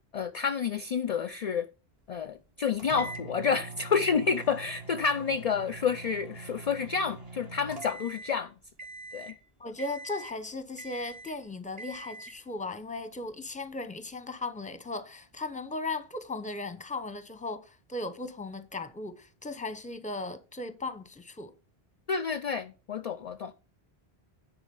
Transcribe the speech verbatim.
呃，他们那个心得是，呃，就一定要活着，就是那个，就他们那个说是说说是这样，就是他们角度是这样子的，对。我觉得这才是这些电影的厉害之处吧，因为就一千个人有一千个哈姆雷特，它能够让不同的人看完了之后都有不同的感悟，这才是一个最棒之处。对对对，我懂我懂。